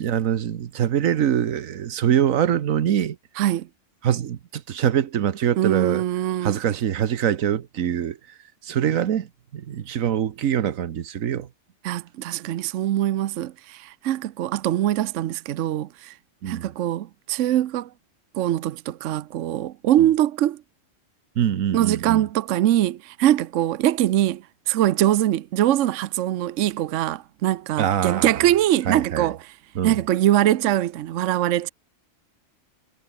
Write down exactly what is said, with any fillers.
あの、喋れる素養あるのに、はい。はず、ちょっと喋って間違っうーたら恥ずん。かしい、恥かいちゃうっていう、それがね、一番大きいような感じするよ。いや、確かにそう思います。なんかこう、あと思い出したんですけど、なんかうん。こう、中学校の時とか、こう、うん音読うんうんの時間とかに、なんかこう、やけに、すごい上手に、上手な発音のいい子が、なんうん。か逆、逆ああ、になんかこはいはい。う、なんかこううん。言われちゃうみたいな、笑われちゃう。